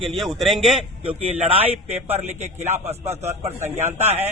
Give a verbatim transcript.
के लिए उतरेंगे, क्योंकि लड़ाई पेपर लीक के खिलाफ स्पष्ट तौर पर संज्ञानता है।